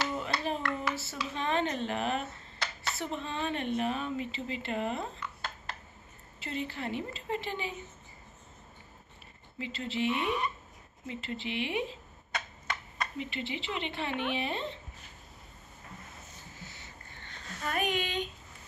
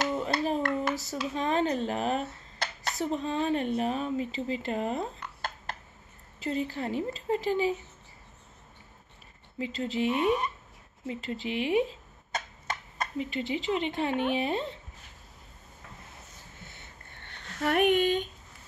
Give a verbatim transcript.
अल्लाह सुभान अल्लाह सुभान अल्लाह। मिठू बेटा चूरी खानी मिठू बेटे ने? मिठू जी मिठू जी मिठू जी चूरी खानी है? हाय